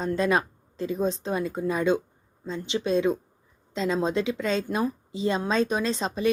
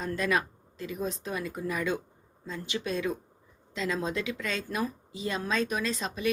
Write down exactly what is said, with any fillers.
వందన తిరిగి వస్తూ అనుకున్నాడు. మంచి పేరు. తన మొదటి ప్రయత్నం ఈ అమ్మాయితోనే సఫలీ